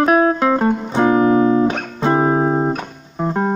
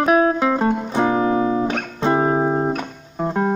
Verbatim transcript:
(no speech)